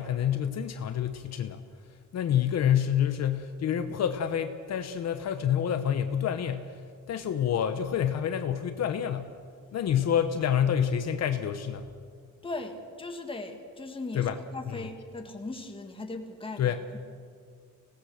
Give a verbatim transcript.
才能这个增强这个体质呢？那你一个人是就是一个人不喝咖啡，但是呢他又整天窝在房也不锻炼，但是我就喝点咖啡，但是我出去锻炼了，那你说这两个人到底谁先钙质流失呢？对，就是得就是你喝咖啡的同时你还得补钙。对。